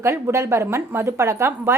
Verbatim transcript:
உடல் பருமன், மதுப்பழக்கம்,